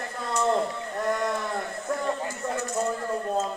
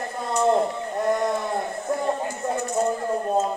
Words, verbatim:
Now, uh, seven point one.